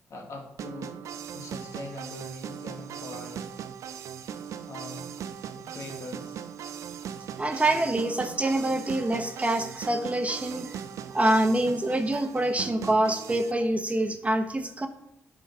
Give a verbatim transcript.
uh, up to sustain our income for uh, traders. And finally, sustainability, less cash circulation uh, means reduced production costs, paper usage, and fiscal